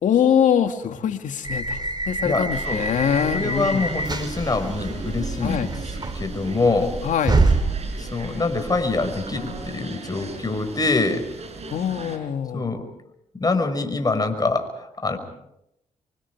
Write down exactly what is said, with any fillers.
おお、すごいですね。達成さいや、れたんですそう、それはね。もうほんとに素直に嬉しいんはい。ですけども、はい。そう、なんでファイヤーできるっていう状況で、おお。そう、なのに今なんか、あの